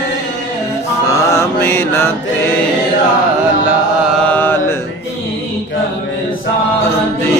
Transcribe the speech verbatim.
सामिना तेरा लाल